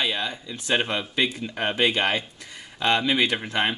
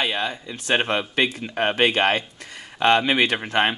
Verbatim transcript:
instead of a big uh, big guy. Uh, maybe a different time.